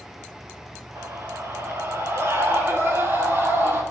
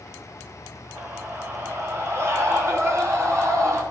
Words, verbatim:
(no speech)